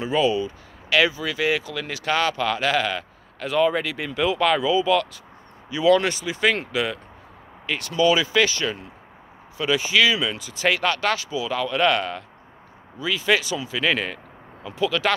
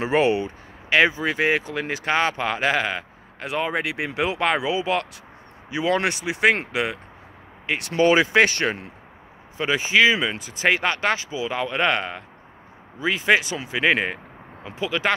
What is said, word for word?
the road, every vehicle in this car park there has already been built by robots. You honestly think that it's more efficient for the human to take that dashboard out of there, refit something in it, and put the dashboard